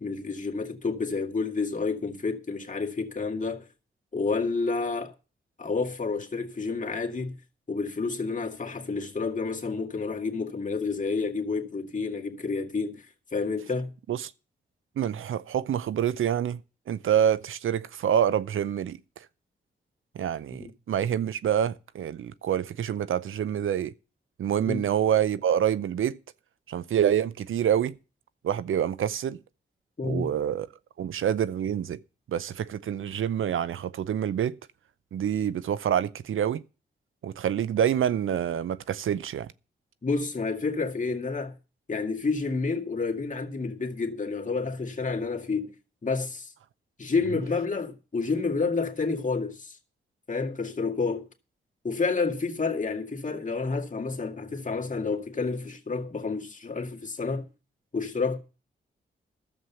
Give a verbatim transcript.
من الجيمات التوب زي جولدز، ايكون فيت، مش عارف ايه الكلام ده، ولا اوفر واشترك في جيم عادي وبالفلوس اللي انا هدفعها في الاشتراك ده مثلا ممكن اروح اجيب مكملات غذائيه، اجيب واي بروتين، اجيب كرياتين. فاهم انت؟ بص، من ح- حكم خبرتي يعني انت تشترك في اقرب جيم ليك. يعني ما يهمش بقى الكواليفيكيشن بتاعت الجيم ده ايه، المهم ان مم. هو يبقى قريب من البيت. عشان في ايام كتير قوي الواحد بيبقى مكسل و... مم. ومش قادر ينزل، بس فكرة ان الجيم يعني خطوتين من البيت دي بتوفر عليك كتير قوي وتخليك دايما آه، ما تكسلش يعني. بص، ما هي الفكره في ايه، ان انا يعني في جيمين قريبين عندي من البيت جدا، يعتبر اخر الشارع اللي انا فيه، بس جيم مم. بمبلغ وجيم بمبلغ تاني خالص. فاهم؟ كاشتراكات. وفعلا في فرق، يعني في فرق. لو انا هدفع مثلا، هتدفع مثلا لو بتتكلم في اشتراك ب خمستاشر الف في السنه، واشتراك